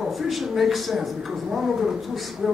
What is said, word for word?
Coefficient makes sense because one over two square